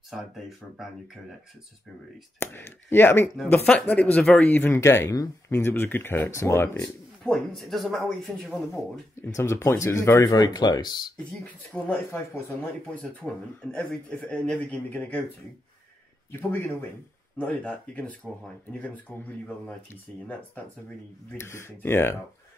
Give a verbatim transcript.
sad day for a brand new codex that's just been released today. Yeah, I mean, no the fact that it was a very even game means it was a good codex in my opinion. Points, it doesn't matter what you finish with on the board. In terms of points, it was very, very close. If you could score ninety-five points or ninety points in a tournament, and every if in every game you're going to go to, you're probably going to win. Not only that, you're going to score high, and you're going to score really well in I T C, and that's that's a really, really good thing to yeah. think about.